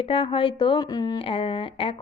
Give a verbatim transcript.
এটা হয়তো এক